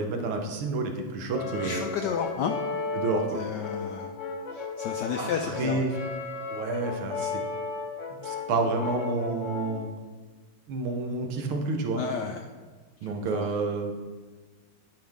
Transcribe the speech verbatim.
Se mettre dans la piscine, l'eau elle était plus chaude que, Plus chaud que dehors. Hein que dehors. C'est, Quoi. euh, ça, ça a un effet assez Après, bizarre. ouais, enfin, c'est c'est pas vraiment mon, mon, mon kiff non plus, tu Ouais, vois. ouais. Je Donc, comprends. euh,